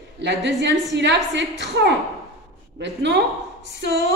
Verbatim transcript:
La deuxième syllabe, c'est tran. Maintenant, so.